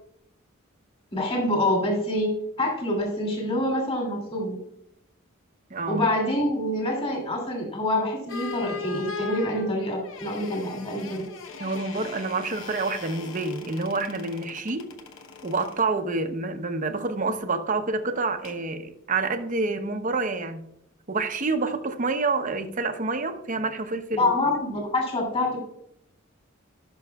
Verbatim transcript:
بحبه اه، بس اكله بس مش اللي هو مثلا مطلوب. اه. وبعدين مثلا اصلا هو بحس ان ليه طريقتين، انت بتعملي بأنهي طريقه؟ انا اقول لك انا بحب انهي طريقه. هو الممبار انا ما اعرفش غير طريقه واحده بالنسبه لي، اللي هو احنا بنحشيه وبقطعه ب... ب- ب- باخد المقص بقطعه كده قطع آه، على قد ممبرايه يعني، وبحشيه وبحطه في ميه، آه، يتسلق في ميه فيها ملح وفلفل لا، و... انا اقصد الحشوه بتاعته.